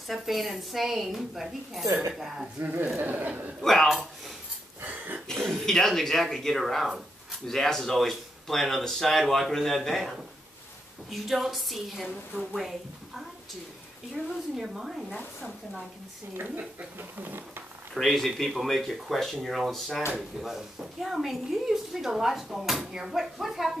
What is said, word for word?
Except being insane, but he can't do that. Well, he doesn't exactly get around. His ass is always playing on the sidewalk or in that van. You don't see him the way I do. You're losing your mind. That's something I can see. Crazy people make you question your own sanity if you let them. Yeah, I mean, you used to be the logical one here. What, what happened?